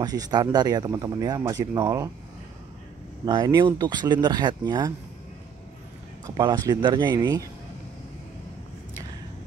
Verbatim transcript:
masih standar ya teman-teman ya, masih nol. Nah ini untuk silinder headnya, kepala silindernya ini